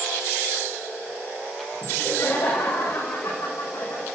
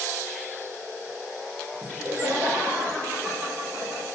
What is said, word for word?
(no speech)